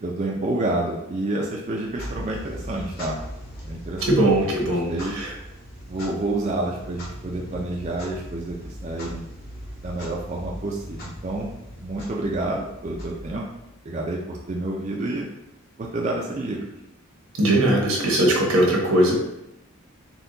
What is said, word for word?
Eu estou empolgado. E essas duas dicas foram bem interessantes, tá? Bem interessantes. Que bom, que bom. Vou, vou usá-las para a gente poder planejar e as coisas aqui saírem da melhor forma possível. Então, muito obrigado pelo seu tempo. Obrigado aí por ter me ouvido e por ter dado essa dica. De nada, se precisar de qualquer outra coisa,